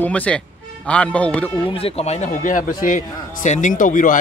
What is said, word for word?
उमसे अहान बहुबद उमसे कमाइना होगे है बसे सेंडिंग तो बिरो